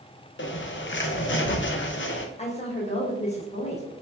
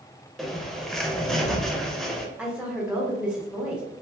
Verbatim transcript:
I saw her go with Missus Boyd.